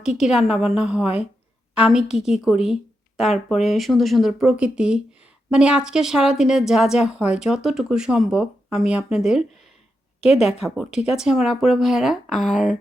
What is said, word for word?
কী কী রান্নাবান্না হয়, আমি কি কি করি, তারপরে সুন্দর সুন্দর প্রকৃতি, মানে আজকে সারাদিনে যা যা হয় যতটুকু সম্ভব আমি আপনাদেরকে দেখাবো। ঠিক আছে আমার আপুরা ভাইয়েরা? আর